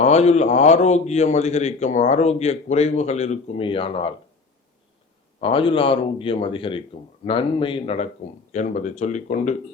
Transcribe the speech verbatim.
ஆயுள் ஆரோக்கியம் அதிகரிக்கும். ஆரோக்கிய குறைவுகள் இருக்குமே ஆனால் ஆயுள் ஆரோக்கியம் அதிகரிக்கும், நன்மை நடக்கும் என்பதை சொல்லிக்கொண்டு